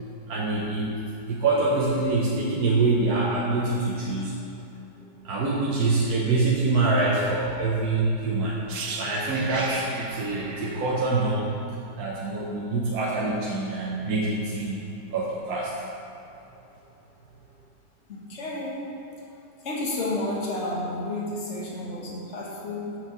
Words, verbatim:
and it, it the culture basically is taking away their ability to choose, and whi- which is a basic human right for every human. And I think that's it's a it's a culture norm that you know we need to actually change and make it thing of the past. Okay. Thank you so much. Um, really, this session was impactful.